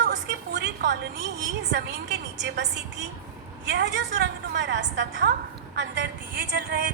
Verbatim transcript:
तो उसकी पूरी कॉलोनी ही जमीन के नीचे बसी थी। यह जो सुरंगनुमा रास्ता था, अंदर दिए जल रहे